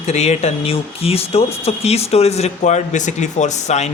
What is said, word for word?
create a new key store. So key store is required basically for sign